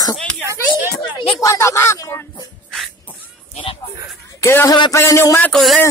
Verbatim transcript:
Ni cuando maco. Que no se me peguen ni un maco, ¿eh?